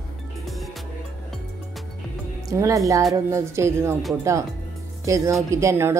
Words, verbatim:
നിങ്ങളെല്ലാവരും ഒന്ന് ചെയ്ത് നോക്കൂ കേട്ടോ. ചെയ്ത് നോക്കിയിട്ട് എന്നോട്